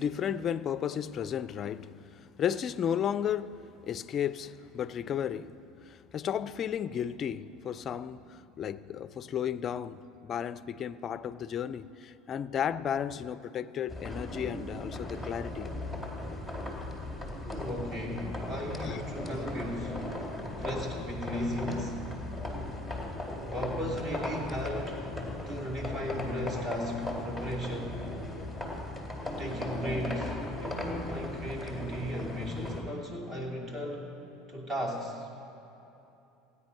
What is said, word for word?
different when purpose is present, right? Rest is no longer escapes but recovery. I stopped feeling guilty for some, like uh, for slowing down. Balance became part of the journey, and that balance, you know, protected energy and uh, also the clarity. Okay, I have to confuse rest with laziness. Purpose really helped to redefine rest as preparation, taking breaks, improved my creativity and patience, and also I returned to tasks